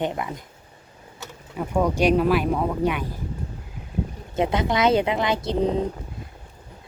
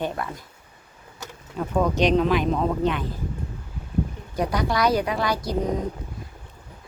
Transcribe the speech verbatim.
แถบานเอาพอแกงหน่อไม้หมอบักใหญ่จะตักไล่อย่าตักไล่กิน